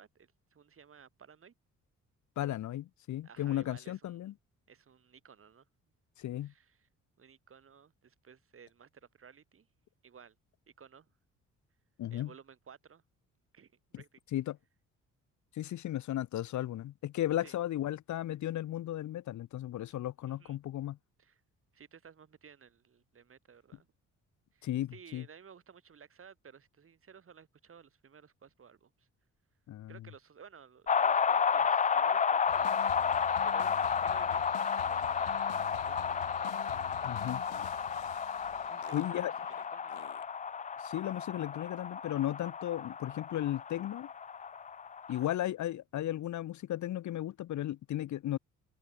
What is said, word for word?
El segundo se llama Paranoid. Paranoid, sí, Ajá, que es una canción es un, también. Es un icono, ¿no? Sí. Un icono. Después el Master of Reality, igual, icono. Uh-huh. El volumen cuatro. sí, to- sí, sí, sí, me suenan todos esos álbumes. Es que Black sí. Sabbath igual está metido en el mundo del metal, entonces por eso los conozco uh-huh. un poco más. Sí, tú estás más metido en el de metal, ¿verdad? Sí, sí, sí. A mí me gusta mucho Black Sabbath, pero si te soy sincero, solo he escuchado los primeros cuatro álbumes. Ah. Creo que los, bueno, los, los cuatro, Uy, ya. Sí, la música electrónica también, pero no tanto, por ejemplo, el techno. Igual hay, hay, hay alguna música techno que me gusta, pero él tiene que, no